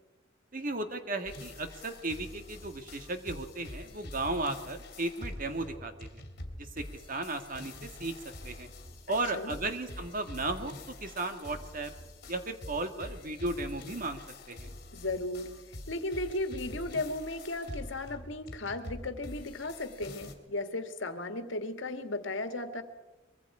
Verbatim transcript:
देखिए होता क्या है कि अक्सर केवीके के जो विशेषज्ञ होते हैं वो गांव आकर खेत में डेमो दिखाते हैं, जिससे किसान आसानी से सीख सकते हैं। और अच्छा। अगर ये संभव ना हो तो किसान व्हाट्सएप या फिर कॉल पर वीडियो डेमो भी मांग सकते हैं। ज़रूर। लेकिन देखिए वीडियो डेमो में क्या किसान अपनी खास दिक्कतें भी दिखा सकते हैं या सिर्फ सामान्य तरीका ही बताया जाता है?